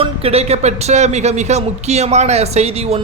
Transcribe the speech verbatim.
கிடைக்கப்பெற்ற மிக மிக முக்கியமான செய்தி ஒன்று